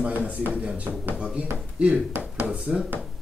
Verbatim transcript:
마이너스 일에 대한 제곱 곱하기 일 플러스